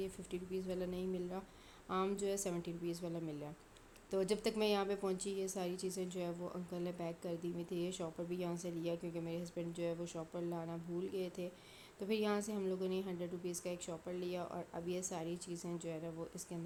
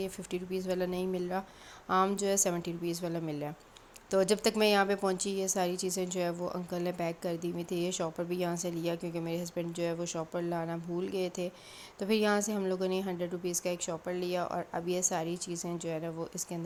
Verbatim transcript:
ये fifty rupees वाला नहीं मिल रहा, आम जो है सेवेंटी रुपीज़ वाला मिल रहा है। तो जब तक मैं यहाँ पे पहुँची ये सारी चीज़ें जो है वो अंकल ने पैक कर दी हुई थी। ये शॉपर भी यहाँ से लिया क्योंकि मेरे हस्बैंड जो है वो शॉपर लाना भूल गए थे। तो फिर यहाँ से हम लोगों ने हंड्रेड रुपीज़ का एक शॉपर लिया और अब ये सारी चीज़ें जो है ना वो इसके अंदर